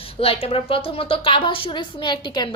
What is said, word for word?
like আমরা প্রথমত কাবা শরীফ নিয়ে একটি ক্যানভাস